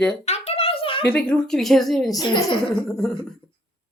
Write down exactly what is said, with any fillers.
Arkadaşlar. Bebek ruh gibi geziyor içinde.